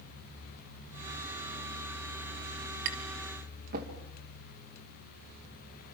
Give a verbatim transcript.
(no speech)